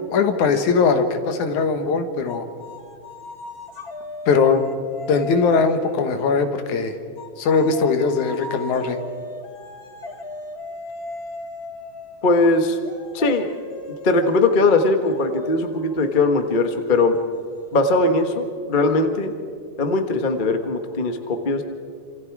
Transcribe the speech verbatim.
algo parecido a lo que pasa en Dragon Ball, pero pero lo entiendo ahora un poco mejor, ¿eh? Porque solo he visto videos de Rick and Morty. Pues sí, te recomiendo que veas la serie como para que entiendas un poquito de qué va el multiverso, pero basado en eso, realmente es muy interesante ver cómo tú tienes copias